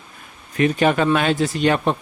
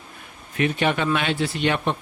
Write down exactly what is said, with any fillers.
फिर क्या करना है, जैसे ये आपका